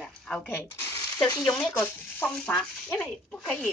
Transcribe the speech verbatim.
OK， 就是用那个方法，因为不可以